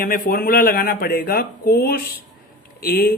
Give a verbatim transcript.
हमें फॉर्मूला लगाना पड़ेगा कोस ए